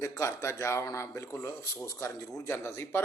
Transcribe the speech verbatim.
ਤੇ ਘਰ ਤਾਂ ਜਾ ਆਉਣਾ ਬਿਲਕੁਲ ਅਫਸੋਸ ਕਰਨ ਜ਼ਰੂਰ ਜਾਂਦਾ ਸੀ। ਪਰ